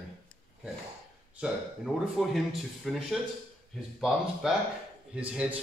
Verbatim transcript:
Okay, so in order for him to finish it, his bum's back, his head's